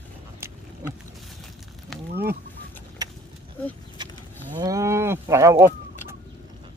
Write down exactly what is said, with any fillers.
Này không cô?